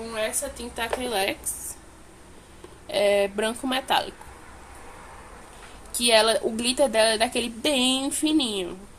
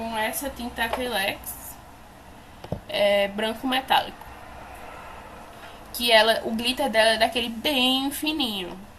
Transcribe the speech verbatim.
com essa tinta acrylex é, branco metálico. Que ela, o glitter dela é daquele bem fininho.